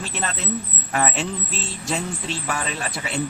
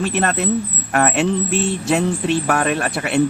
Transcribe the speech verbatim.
Gamitin natin uh, N B Gen three barrel at saka N B